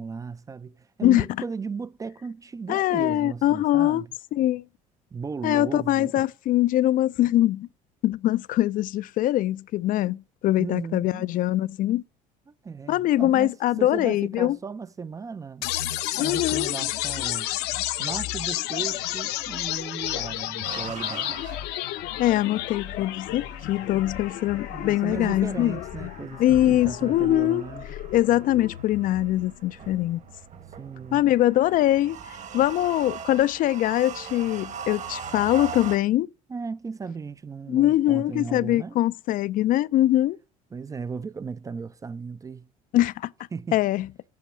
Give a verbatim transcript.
lá, sabe? É muito coisa de boteco antigão mesmo, É, assim, aham, sabe? sim. É, eu tô Bolovo. mais afim de ir numas, numas coisas diferentes, que, né? Aproveitar que tá Uhum. viajando, assim. É. Amigo, Ó, mas mas se você vai adorei, ficar viu? só uma semana, as opções Uhum. lá são macho do peixe e árabe, que é o alimento. É, anotei todos aqui, todos pareceram bem São mais legais diferentes, mesmo. né? Coisas para tentar Isso, fazer uhum. lá. Exatamente, culinárias, assim, diferentes. Sim. Amigo, adorei. Vamos, quando eu chegar, eu te, eu te falo também. É, quem sabe a gente não, não Uhum, encontra quem em algum, sabe né? consegue, né? Uhum. Pois é, vou ver como é que tá meu orçamento aí. É.